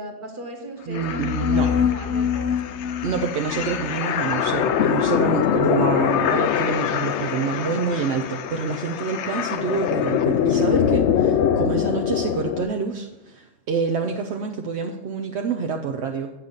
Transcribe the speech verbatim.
¿Pasó eso y ustedes? Mm, no, no, porque nosotros vivimos en un cerro, en un cerro como a varios kilómetros lejos, muy, muy en alto. Pero la gente del plan sí tuvo que... Y sabes que como esa noche se cortó la luz, eh, la única forma en que podíamos comunicarnos era por radio.